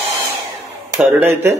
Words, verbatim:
third అయితే